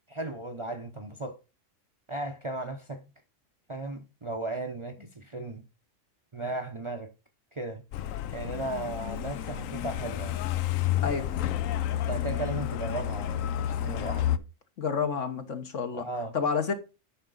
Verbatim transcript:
حلو برضه عادي، انت انبسطت قاعد كده مع نفسك، فاهم، روقان مركز في الفيلم، مريح دماغك كده. يعني انا عن نفسي حسيتها حلوه يعني. ايوه. انت كده كده لازم تجربها، مش سينما لوحدك. جربها عامة ان شاء الله. اه. طب على ست